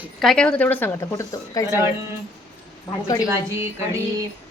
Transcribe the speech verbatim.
काय काय होतं तेवढं सांगा आता. कुठं काय भाजी, कढी,